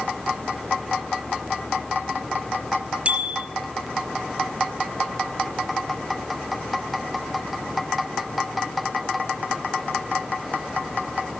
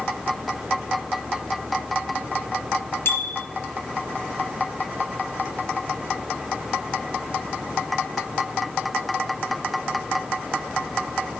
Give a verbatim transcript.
(no speech)